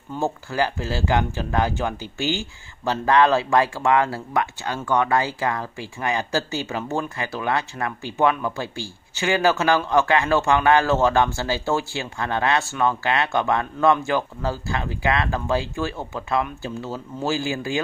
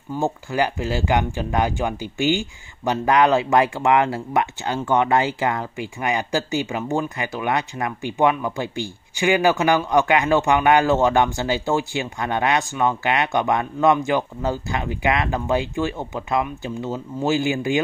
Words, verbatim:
mục lẹ bị lơ cam chọn đa chọn tỷ pí bần đa lời bài các ba nâng bạ chẳng có đáy cả bị ngày ở tết tì bầm buôn khai tổ lá cho năm pì pon mà phải pì chuyên đâu khăn ở cả nô phong đa lô ở đầm sân này tôi chiêng panara snon cá có bán nom dọc nơi thảo vị cá đầm bay chui ốp thom chấm nuôn môi liền riết